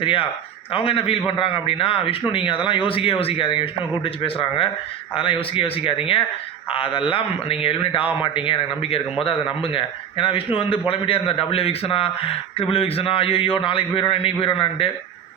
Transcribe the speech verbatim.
சரியா? அவங்க என்ன ஃபீல் பண்ணுறாங்க அப்படின்னா, விஷ்ணு நீங்கள் அதெல்லாம் யோசிக்க யோசிக்காதீங்க, விஷ்ணு கூப்பிட்டு வச்சு பேசுகிறாங்க, அதெல்லாம் யோசிக்க யோசிக்காதீங்க, அதெல்லாம் நீங்கள் எலிமினேட் ஆக மாட்டீங்க, எனக்கு நம்பிக்கை இருக்கும் போது அதை நம்புங்க. ஏன்னா விஷ்ணு வந்து புலம்பிட்டே இருந்தார், டபுள் விக்ஸனா ட்ரிபிள் விக்ஸனா, ஐயோ நாளைக்கு போயிடணும் இன்றைக்கி போயிடணுன்ட்டு.